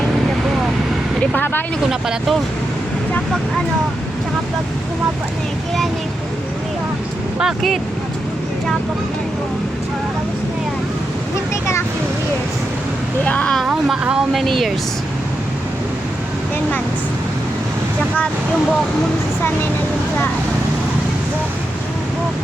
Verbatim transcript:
Hindi pahabain ko na pala to. Tsaka pag ano, tsaka pag kumaba na eh, kailangan na yung pag-uwi. Bakit? Tsaka pag ano, tapos na yan. Hintay ka na few years. Yeah, how, how many years? ten months. Tsaka yung buhok mo, sasanay na yun sa buhok